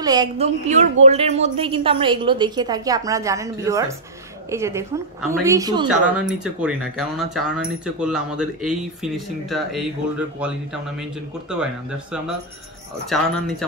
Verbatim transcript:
একদম পিওর গোল্ডের মধ্যেই কিন্তু আমরা এগুলো দেখিয়ে থাকি, আপনারা জানেন ভিউয়ার্স। এই যে দেখুন আমরা কিন্তু চারানার নিচে করি না, কেননা চারানার নিচে করলে আমাদের এই ফিনিশিংটা এই গোল্ডের কোয়ালিটিটা আমরা মেনটেন করতে পারি না, দ্যাটস আমরা চারানার নিচে